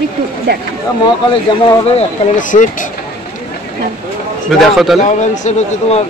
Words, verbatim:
একটু দেখা মহাকালের জামা হবে এক কালারের সেট দেখো তাহলে সেট হচ্ছে তোমার